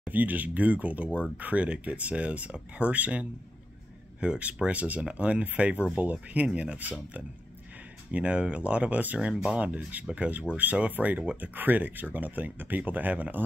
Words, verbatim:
If you just Google the word critic, it says a person who expresses an unfavorable opinion of something. You know, a lot of us are in bondage because we're so afraid of what the critics are going to think, the people that have an